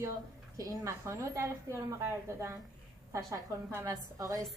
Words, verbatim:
که این مکان رو در اختیار ما قرار دادن. تشکر می‌کنم از آقای